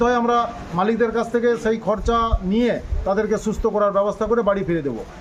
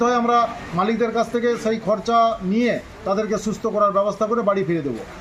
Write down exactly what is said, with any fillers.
আমরা মালিকদের কাছ থেকে সেই খরচা নিয়ে তাদেরকে সুস্থ করার ব্যবস্থা করে বাড়ি ফিরে দেবো।